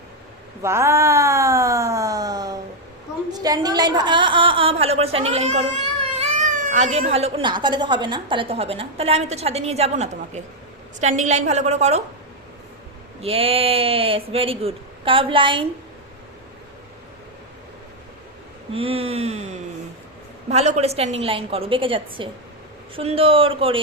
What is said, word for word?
Wow, standing line ভালো করে standing line করো আগে, ভালো না তাহলে তো হবে না, তাহলে তো হবে না, তাহলে আমি তো ছাদে নিয়ে যাব না তোমাকে। স্ট্যান্ডিং লাইন ভালো করে করো, yes very good. Curve line, হুম ভালো করে স্ট্যান্ডিং লাইন করো, বেঁকে যাচ্ছে সুন্দর করে।